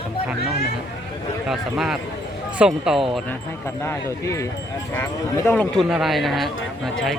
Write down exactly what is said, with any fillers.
สำคัญเนาะนะฮะเราสามารถส่งต่อนะให้กันได้โดยที่ไม่ต้องลงทุนอะไรนะฮะมาใช้